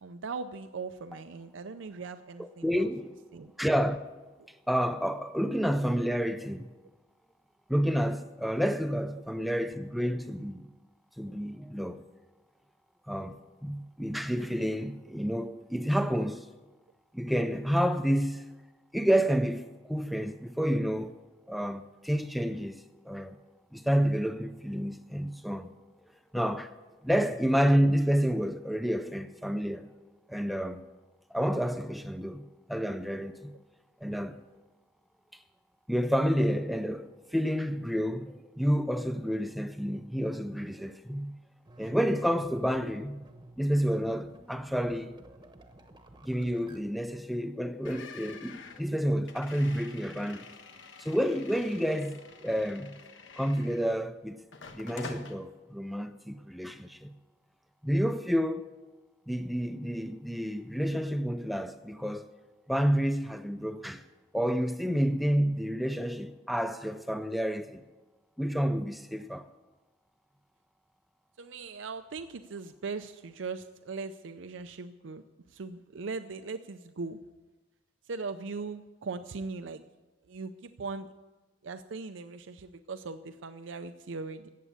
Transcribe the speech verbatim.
Um, that will be all from my end. I don't know if you have anything else Okay. to say. Yeah. Uh, uh, looking at familiarity, looking at uh, let's look at familiarity growing to be to be love. Um, with deep feeling, you know, it happens. You can have this. You guys can be cool friends before you know. Um, things changes. Uh, you start developing feelings and so on. Now, let's imagine this person was already a friend, familiar, and um, I want to ask a question though. That's where I'm driving to, and um, you're familiar and the feeling grew, you also grew the same feeling, he also grew the same feeling. And when it comes to boundary, this person was not actually giving you the necessary, when, when uh, this person was actually breaking your boundary. So when, you- when you guys um, come together with the mindset of romantic relationship, do you feel the, the, the, the relationship won't last because boundaries has been broken, or you still maintain the relationship as your familiarity? Which one will be safer? To me, I think it is best to just let the relationship go, to let the, let it go, instead of you continue like you keep on, you're staying in the relationship because of the familiarity already.